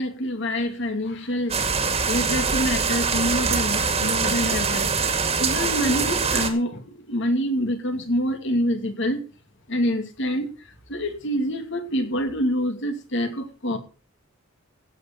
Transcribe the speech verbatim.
exactly why financial literacy matters more than more than ever. Because money uh, mo- money becomes more invisible and instant, so it's easier for people to lose the stack of co-